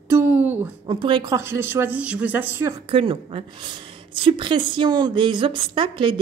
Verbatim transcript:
tout, on pourrait croire que je l'ai choisi, je vous assure que non. Hein. Suppression des obstacles et des